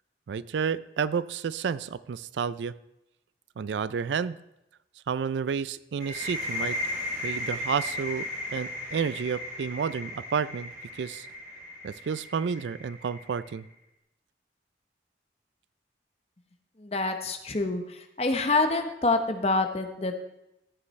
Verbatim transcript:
Writer evokes a sense of nostalgia. On the other hand, someone raised in a city might crave the hustle and energy of a modern apartment because that feels familiar and comforting. That's true. I hadn't thought about it that